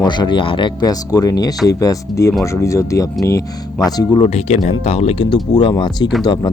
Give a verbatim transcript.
মশারি আর এক প্যাচ করে নিয়ে সেই প্যাচ দিয়ে মশারি যদি আপনি মাছিগুলো ঢেকে নেন তাহলে কিন্তু পুরো মাছি কিন্তু আপনার